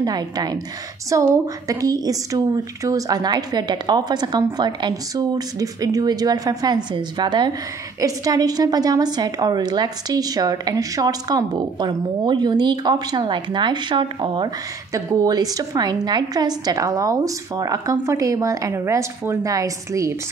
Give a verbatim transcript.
night time. So the key is to choose a nightwear that offers a comfort and suits individual preferences, whether it's traditional pajama set or relaxed t-shirt and a shorts combo, or a more unique option like night shirt. Or the goal is to find night dress that allows for a comfortable and restful night's sleep.